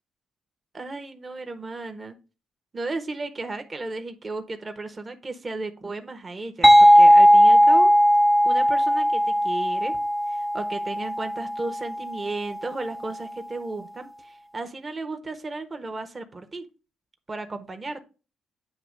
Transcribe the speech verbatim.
Ay, no, hermana. No decirle que, ajá, que lo deje que busque otra persona que se adecue más a ella, porque al fin y al cabo, una persona que te quiere o que tenga en cuenta tus sentimientos o las cosas que te gustan, así no le guste hacer algo, lo va a hacer por ti, por acompañarte.